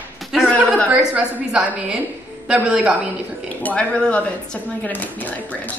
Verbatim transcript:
This is really one of the first recipes I made that really got me into cooking. Well, I really love it. It's definitely gonna make me like branch